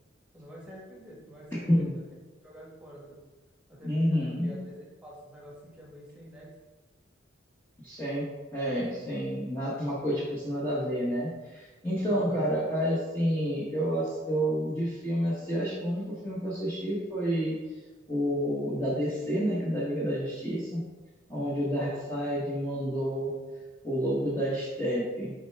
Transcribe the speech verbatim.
Você vai ser arquiteto, vai ser bonito, tem que jogar ele fora. Até porque uhum. às vezes ele passa um negocinho que é bem sem nexo. Sem, é, sem nada, uma coisa tipo assim, nada a ver, né? Então, cara, assim, eu, ass- eu de filme, assim, acho que o único filme que eu assisti foi o da D C, né, que é da Liga da Justiça, onde o Darkseid mandou o Lobo da Steppe